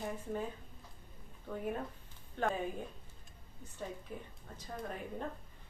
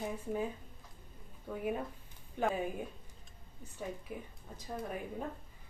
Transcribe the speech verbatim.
है इसमें, तो ये ना फ्लावर है, ये इस टाइप के अच्छा लग रहा है भी ना।